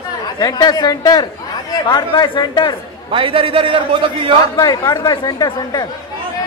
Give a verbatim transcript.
centre centre Partha भाई centre भाई इधर इधर इधर बहुत पार्थ भाई पार्थ भाई सेंटर सेंटर